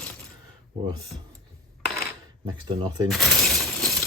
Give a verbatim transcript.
worth next to nothing.